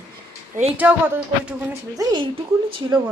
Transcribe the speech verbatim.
এইটাও কত কইটুকুনি ছিল, এইটুকুনি ছিল।